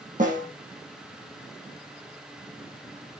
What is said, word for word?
(no speech)